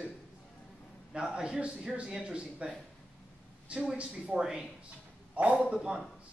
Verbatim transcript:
Now, uh, here's, here's the interesting thing. Two weeks before Ames, all of the pundits